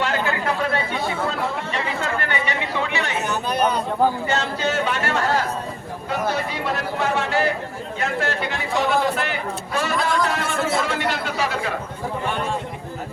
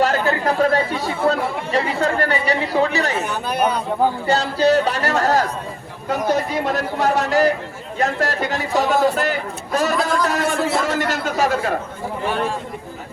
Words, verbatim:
वारकरी संप्रदायाची शिकवण जे विसरले नाही, ज्यांनी तोडली नाही, ते आमचे बांडे महाराज कंचजी मननकुमार बांडे यांचं या ठिकाणी स्वागत होत आहे. सर्वांनी त्यांचं स्वागत करा.